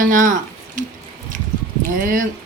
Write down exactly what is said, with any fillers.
나 네.